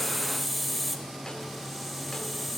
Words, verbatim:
(no speech)